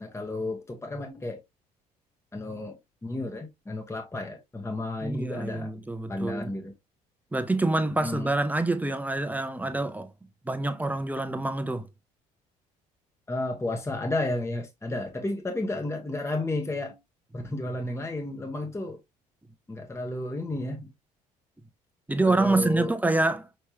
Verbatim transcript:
Nah kalau ketupat kan pakai anu nyur ya, anu kelapa ya, sama ini juga Iya, ada iya, betul, betul. pandangan gitu. Berarti cuman pas Hmm. lebaran aja tuh yang ada, yang ada o- banyak orang jualan lemang itu. Ah, puasa ada yang, yang ada, tapi tapi nggak nggak nggak rame kayak orang jualan yang lain. Lemang itu nggak terlalu ini ya, Jadi orang mesennya tuh terlalu kayak